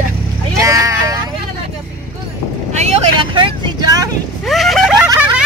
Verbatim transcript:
Ayaw, kaya hurt si John.